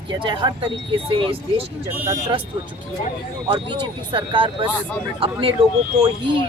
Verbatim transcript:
किया जाए। हर तरीके से इस देश की जनता त्रस्त हो चुकी है और बीजेपी सरकार बस अपने लोगों को ही